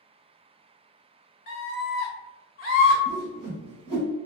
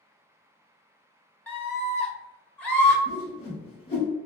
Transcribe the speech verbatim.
(no speech)